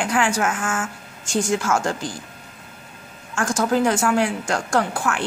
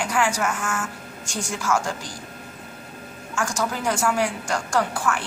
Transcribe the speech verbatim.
看得出来，它其实跑得比 Octoprint 上面的更快。